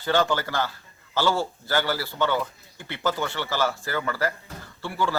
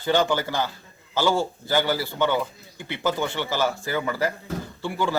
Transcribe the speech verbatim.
ಶಿರಾ ತಾಲೂಕಿನ ಹಲವು ಜಾಗಗಳಲ್ಲಿ ಸುಮಾರು ಇಪ್ಪ ಇಪ್ಪತ್ತು ವರ್ಷಗಳ ಕಾಲ ಸೇವೆ ಮಾಡಿದೆ. ತುಮಕೂರಿನ